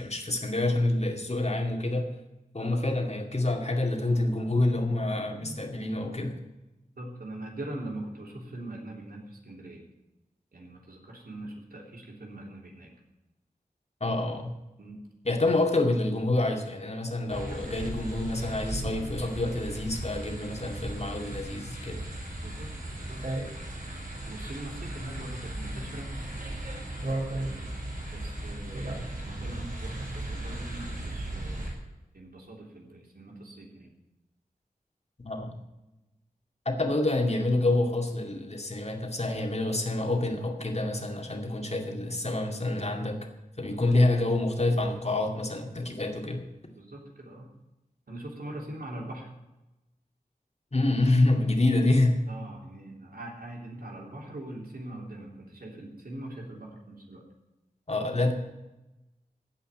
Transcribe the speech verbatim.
مش في اسكندريه عشان الذوق العام وكده. فهم فعلا هيركزوا على الحاجه اللي ترضي الجمهور اللي هم مستقبلينه او كده. بالظبط. انا نادرا لما كنت بشوف فيلم اجنبي هناك في اسكندريه، يعني ما تذكرش ان انا شفت افيش لفيلم اجنبي هناك. اه، مم. يهتموا اكتر باللي الجمهور عايزه. يعني انا مثلا لو جاي لي جمهور مثلا عايز يصيف ويقضي وقت لذيذ، فاجيب له مثلا فيلم عربي لذيذ كده. بالظبط بالظبط. أيوة. والسينما الصيف هناك برضه كانت منتشره، برضه. بس آه، لا. زي ما انت واضح بس برضه مش آه، يعني بصادف السينمات الصيف يعني. اه، حتى برضه يعني بيعملوا جو خاص لل- للسينمات نفسها، يعملوا السينما اوبن او كده مثلا عشان تكون شايف السما مثلا اللي عندك، فبيكون ليها جو مختلف عن القاعات مثلا التكييفات وكده. بالظبط كده اه. انا شفت مره سينما على البحر. مم. جديدة دي. اه يعني قاعد قاعد انت على البحر والسينما قدامك، فانت شايف السينما وشايف البحر في نفس الوقت. اه لا،